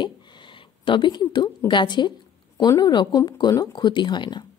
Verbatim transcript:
তবে কিন্তু গাছের কোনো রকম কোনো ক্ষতি হয় না।